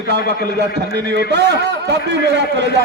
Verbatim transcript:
का कलेजा ठंडी नहीं होता, तब भी मेरा कलेजा